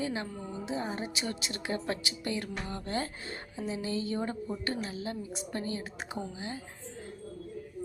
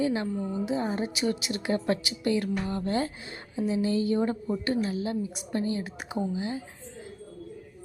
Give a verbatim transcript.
நம்ம வந்து அரைச்சி வச்சுருக்க பச்சைப்பயிறு மாவை அந்த நெய்யோடு போட்டு நல்லா மிக்ஸ் பண்ணி எடுத்துக்கோங்க.